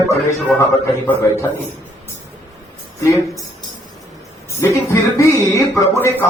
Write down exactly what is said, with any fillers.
परमेश्वर वहां पर कहीं पर बैठा नहीं। लेकिन फिर भी प्रभु ने कहा